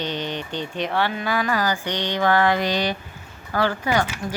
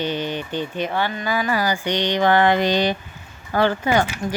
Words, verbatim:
तेथे अन्न नसे व्हावे. अर्थ